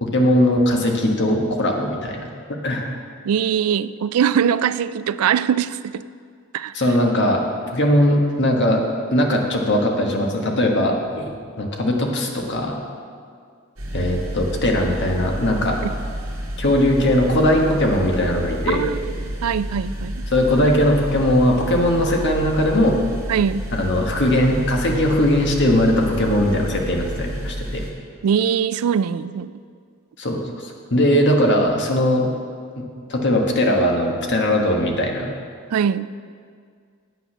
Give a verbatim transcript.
ポケモンの化石とコラボみたいな。いい、ポケモンの化石とかあるんですね。そのなんか、ポケモン、なんか、なんかちょっと分かったりします。例えば、うん、なんかカブトプスとか、えーっと、プテラみたいな、なんか、恐竜系の古代ポケモンみたいなのがいて、はいはいはい。そういう古代系のポケモンは、ポケモンの世界の中でも、はい、あの復元、化石を復元して生まれたポケモンみたいな設定になってたりとかしてて。えー、そうね。そうそうそう。で、だから、その、例えばプテラはあのプテラノドンみたいな、はい。